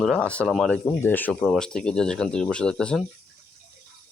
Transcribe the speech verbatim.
বন্ধুরা আসসালামু আলাইকুম। দেশ ও প্রবাস থেকে যে যেখান থেকে বসে থাকতেছেন